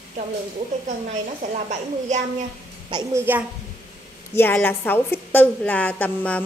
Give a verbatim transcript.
Trọng lượng của cây cần này nó sẽ là bảy mươi gam nha, bảy mươi gam. Dài là sáu phít tư, là tầm